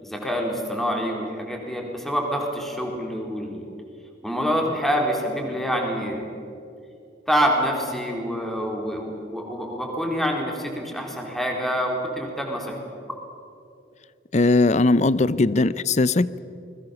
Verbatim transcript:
الذكاء الاصطناعي والحاجات ديّة بسبب ضغط الشغل وال والموضوع ده الحقيقة بيسبب لي يعني تعب نفسي و و و وباكون يعني نفسيتي مش أحسن حاجة وكنت محتاج نصيحتك. آآ أنا مقدّر جدًا إحساسك،